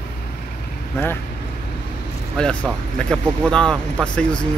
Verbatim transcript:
né? Olha só, daqui a pouco eu vou dar um passeiozinho